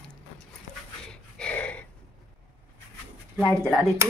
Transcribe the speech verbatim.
light जला देती